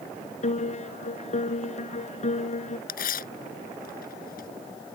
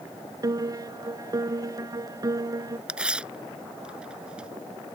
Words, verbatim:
(no speech)